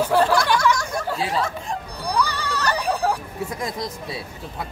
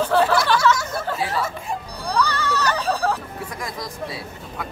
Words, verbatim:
얘가 그 색깔이 터졌을 때 좀